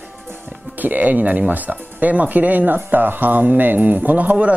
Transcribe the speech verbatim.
綺麗になりました。で、まあ綺麗になった反面、この歯ブラ